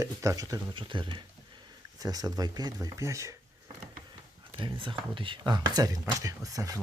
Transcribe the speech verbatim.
Так, чотири на чотири. Це все два і п'ять, два і п'ять. А де він заходить? А, це він, бачите? Оце